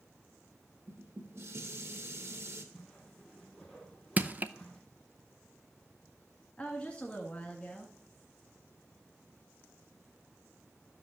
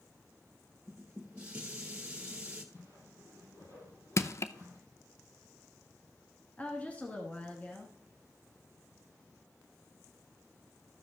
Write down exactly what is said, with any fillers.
Oh, just a little while ago.